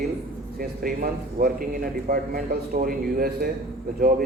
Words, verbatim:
Since three months working in a departmental store in U S A. The job is